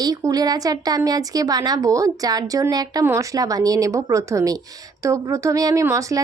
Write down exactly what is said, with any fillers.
এই কুলের আচারটা আমি আজকে বানাবো, যার জন্য একটা মশলা বানিয়ে নেব প্রথমে। তো প্রথমে আমি মশলা